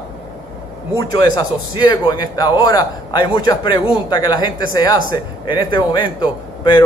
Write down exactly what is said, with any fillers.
mucho desasosiego en esta hora. Hay muchas preguntas que la gente se hace en este momento, pero